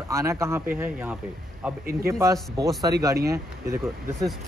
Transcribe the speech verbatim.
आना कहाँ पे है, यहाँ पे। अब इनके पास बहुत सारी गाड़ियाँ हैं, ये देखो, दिस इज